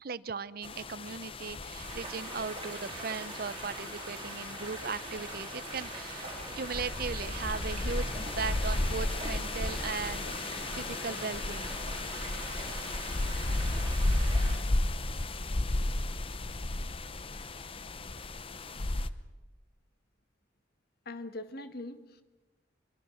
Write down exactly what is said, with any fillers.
like joining a community, reaching out to the friends, or participating in group activities. It can cumulatively have a huge impact on both mental and physical well-being. And definitely,